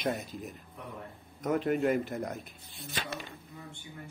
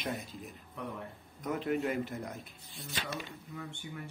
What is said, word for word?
شایەتی لێرە ئەوە توێ دوای وتە لە ئایکەی